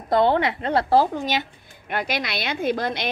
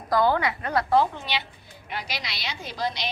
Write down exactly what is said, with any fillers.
tố nè, rất là tốt luôn nha. Rồi cây này á, thì bên em